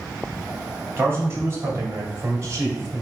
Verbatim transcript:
Darson drew his hunting knife from its sheath